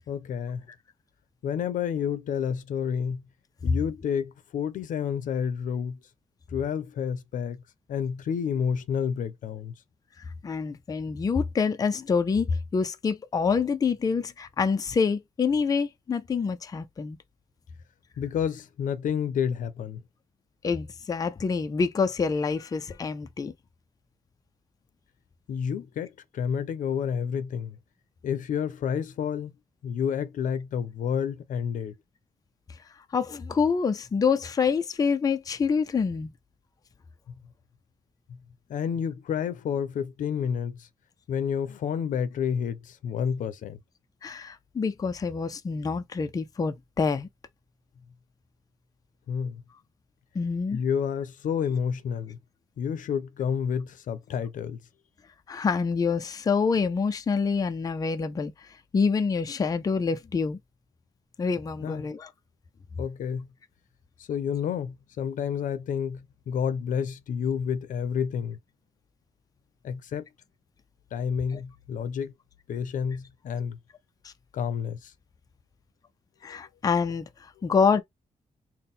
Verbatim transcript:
Okay. Whenever you tell a story, you take forty-seven side routes, twelve flashbacks, and three emotional breakdowns. And when you tell a story, you skip all the details and say, anyway, nothing much happened. Because nothing did happen. Exactly, because your life is empty. You get dramatic over everything. If your fries fall, you act like the world ended. Of course, those fries were my children. And you cry for fifteen minutes when your phone battery hits one percent. Because I was not ready for that. Hmm. Mhm. You are so emotional. You should come with subtitles. And you're so emotionally unavailable. Even your shadow left you. Remember Huh. it. Okay. So, you know, sometimes I think God blessed you with everything except timing, logic, patience, and calmness. And God